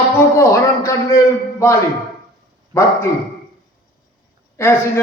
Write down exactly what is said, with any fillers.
आपको हरण करने वाली भक्ति ऐसी